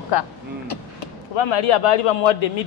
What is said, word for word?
kuba Maria baali bamuwadde